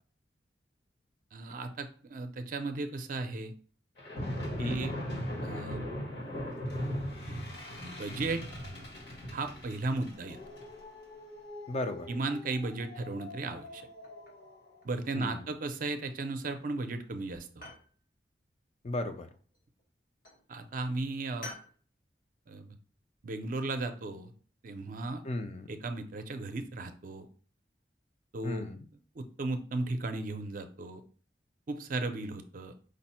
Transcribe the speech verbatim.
अ, आता अ, त्याच्यामध्ये कसं आहे, की अ बजेट हा पहिला मुद्दा येतो. बरोबर. किमान काही बजेट ठरवणं तरी आवश्यक आहे. बरं ते हं. नातं कसं आहे त्याच्यानुसार पण बजेट कमी-जास्त होतं. बरोबर. आता आम्ही अ, अ, बेंगलोरला जातो, तेव्हा हं. एका मित्राच्या घरीच राहतो. तो हं. उत्तम-उत्तम ठिकाणी घेऊन जातो. खूप सारं बिल होतं.